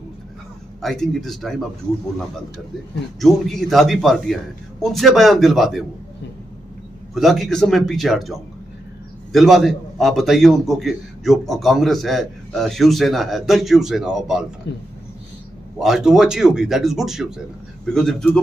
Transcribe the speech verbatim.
I think it is time आप झूठ बोलना बंद कर दे। जो उनकी इत्तेहादी पार्टियां हैं उनसे बयान दिलवा दे, वो खुदा की कसम मैं पीछे हट जाऊंगा, दिलवा दे। आप बताइए उनको कि जो कांग्रेस है, शिवसेना है, द शिवसेना और पाल्टा, आज तो वो अच्छी होगी, that is good Shiv Sena because it is